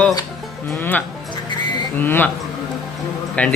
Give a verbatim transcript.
Oh,